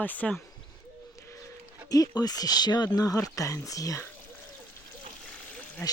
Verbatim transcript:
І ось ще одна гортензія.